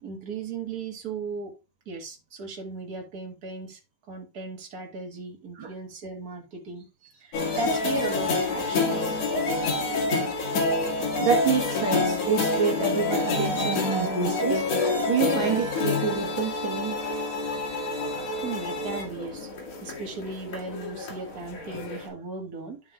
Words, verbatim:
Increasingly, so yes, social media campaigns, content strategy, influencer marketing. That's where a lot of action is. That makes sense. It's where everyone attention is these days. Do you find it creatively fulfilling? Hmm, it can be, yes. Especially when you see a campaign you have worked on